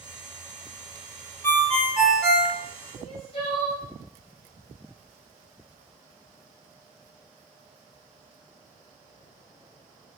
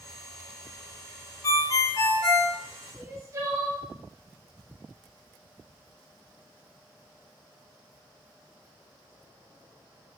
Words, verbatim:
(no speech)